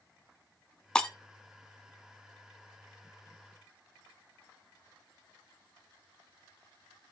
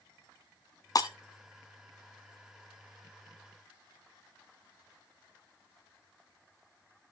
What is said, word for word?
(no speech)